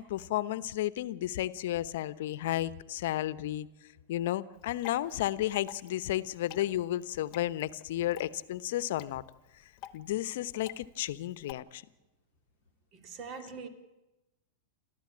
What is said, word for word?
Performance rating decides your salary hike, salary, you know, and now salary hikes decides whether you will survive next year expenses or not. This is like a chain reaction. Exactly.